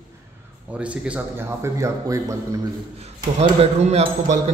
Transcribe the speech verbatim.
और इसी के साथ यहाँ पे भी आपको एक बालकनी मिल गई। तो हर बेडरूम में आपको बालकनी